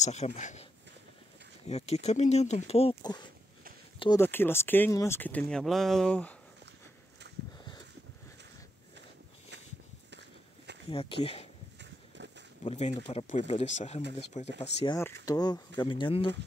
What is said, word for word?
essa rama. Y aquí caminando un poco, todo aquí las quemas que tenía hablado. Y aquí volviendo para Pueblo de Sarma después de pasear todo, caminando.